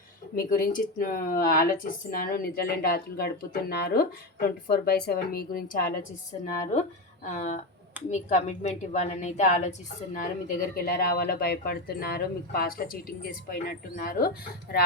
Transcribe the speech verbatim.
మీ గురించి ఆలోచిస్తున్నాను, నిద్రలేని రాత్రులు గడుపుతున్నారు, ట్వంటీ ఫోర్ బై సెవెన్ మీ గురించి ఆలోచిస్తున్నారు, మీకు కమిట్మెంట్ ఇవ్వాలని అయితే ఆలోచిస్తున్నారు, మీ దగ్గరికి ఎలా రావాలో భయపడుతున్నారు, మీకు పాస్ట్లో చీటింగ్ చేసిపోయినట్టున్నారు.